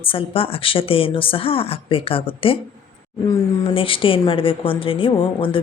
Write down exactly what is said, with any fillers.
ಸ್ವಲ್ಪ ಅಕ್ಷತೆಯನ್ನು ಸಹ ಹಾಕಬೇಕಾಗುತ್ತೆ. ನೆಕ್ಸ್ಟ್ ಏನು ಮಾಡಬೇಕು ಅಂದರೆ ನೀವು ಒಂದು